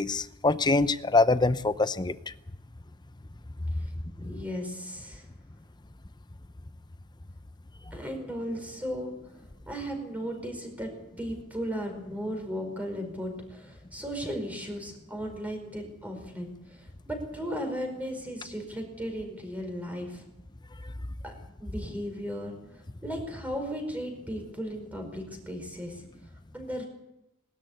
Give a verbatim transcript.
for change rather than focusing it. Yes. And also, I have noticed that people are more vocal about social issues online than offline. But true awareness is reflected in real life uh, behavior, like how we treat people in public spaces and the